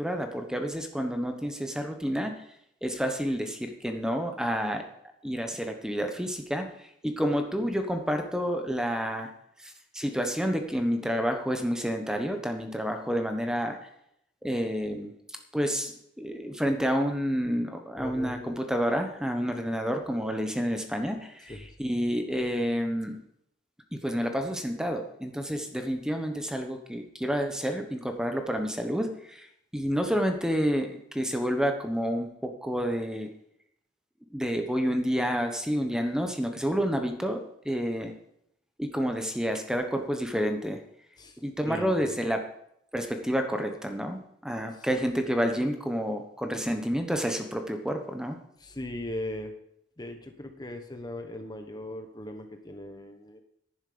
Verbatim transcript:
porque a veces cuando no tienes esa rutina es fácil decir que no a ir a hacer actividad física, y como tú yo comparto la situación de que mi trabajo es muy sedentario. También trabajo de manera eh, pues eh, frente a, un, a una computadora, a un ordenador, como le dicen en España, sí. y, eh, y pues me la paso sentado. Entonces definitivamente es algo que quiero hacer, incorporarlo para mi salud. Y no solamente que se vuelva como un poco de, de voy un día sí, un día no, sino que se vuelva un hábito. Eh, y como decías, cada cuerpo es diferente. Y tomarlo desde la perspectiva correcta, ¿no? Ah, que hay gente que va al gym como con resentimiento hacia su propio cuerpo, ¿no? Sí, eh, de hecho creo que ese es la- el mayor problema que tienen